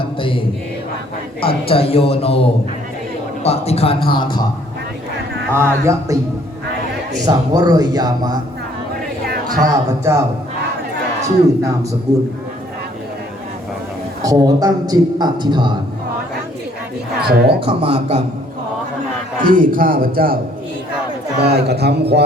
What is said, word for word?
เตอัจจโยโนปฏิคันหาถะอายติสังวรยามะข้าพเจ้าชื่อนามสกุลขอตั้งจิตอธิษฐานขอขมากรรมที่ข้าพเจ้าได้กระทำความ